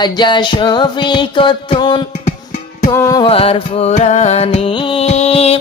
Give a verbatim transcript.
আজা শফিকতুন তোয়ার ফুরানি